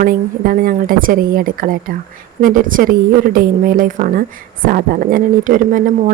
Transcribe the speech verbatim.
Morning. ഇതാണ് ഞങ്ങളുടെ ചെറിയ അടുക്കള കേട്ടോ. ഇതെൻ്റെ ഒരു ചെറിയൊരു ഡേ ഇൻ മൈ ലൈഫാണ്. സാധാരണ ഞാൻ എണീറ്റ് വരുമ്പോൾ എൻ്റെ മോൾ